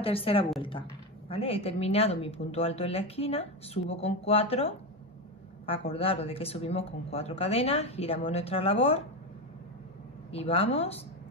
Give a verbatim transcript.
tercera vuelta, ¿vale? He terminado mi punto alto en la esquina, subo con cuatro, acordaros de que subimos con cuatro cadenas, giramos nuestra labor y vamos